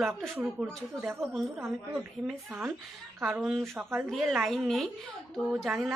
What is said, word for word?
ব্লগটা শুরু করছে। তো দেখো বন্ধুরা, আমি পুরো ঘেমে স্নান, কারণ সকাল দিয়ে লাইন নেই, তো জানি না